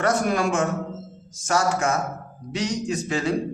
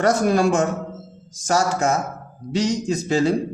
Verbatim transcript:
प्रश्न नंबर सात का बी स्पेलिंग